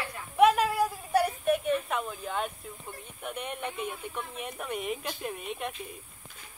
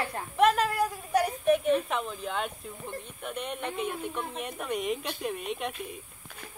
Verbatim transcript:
Bueno amigos, ¿qué tal este? Que saborearse un poquito de lo que yo estoy comiendo. Véngase, véngase.